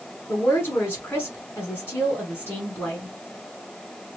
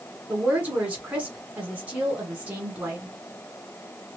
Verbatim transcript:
The words were as crisp as the steel of the stained blade.